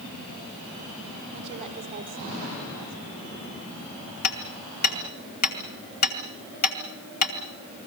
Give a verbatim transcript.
should let his head sit.